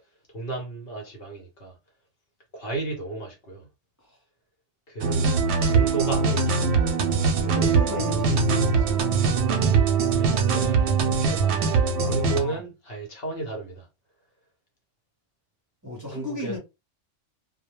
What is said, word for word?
동남아 지방이니까 과일이 너무 맛있고요. 그 당도가 망고는 아예 차원이 다릅니다. 오, 저 한국에 있는